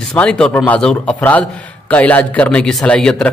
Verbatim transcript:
जिस्मानी तौर पर माजूर अफराद का इलाज करने की सलाहियत